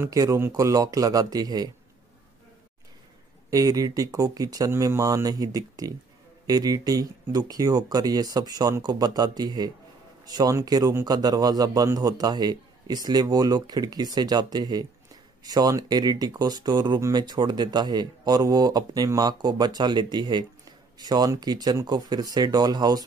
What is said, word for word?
के रूम को लॉक लगाती है। एरिटी को किचन में माँ नहीं दिखती। एरिटी दुखी होकर ये सब शॉन को बताती है। शॉन के रूम का दरवाज़ा बंद होता है, इसलिए वो लोग खिड़की से जाते हैं। शॉन एरिटी को स्टोर रूम में छोड़ देता है और वो अपने माँ को बचा लेती है। शॉन किचन को फिर से डॉल हाउस